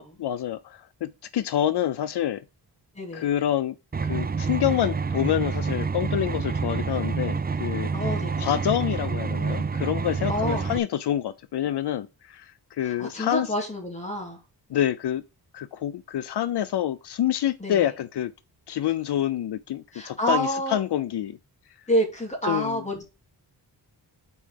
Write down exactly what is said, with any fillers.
맞아요. 그 특히 저는 사실 네네. 그런 그 풍경만 보면은 사실 뻥 뚫린 곳을 좋아하긴 하는데 어 그 네네. 과정이라고 해야 되나요? 그런 걸 생각하면 어. 산이 더 좋은 것 같아요. 왜냐면은 그 아 등산 산 스 좋아하시는구나. 네. 그 그 공 그 산에서 숨 쉴 때 네네. 약간 그 기분 좋은 느낌? 그 적당히 아. 습한 공기. 네. 그거 아 좀 뭔